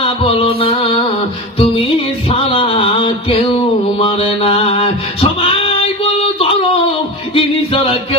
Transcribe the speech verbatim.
বলো না তুমি সারা কেউ মরে না, সবাই বলো ধরো ইনি ছাড়া কেউ